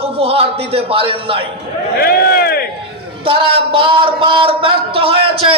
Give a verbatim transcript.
উপহার দিতে পারেন নাই। তারা বারবার ব্যর্থ হয়েছে।